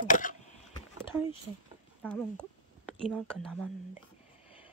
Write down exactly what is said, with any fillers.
탈색 남은 거 이만큼 남았는데